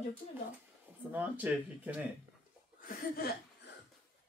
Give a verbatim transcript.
Gioco da. Sono anche che ne.